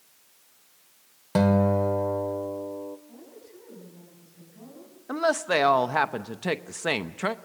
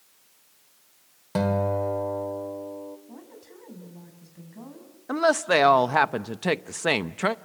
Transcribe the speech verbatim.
Unless they all happen to take the same trunk.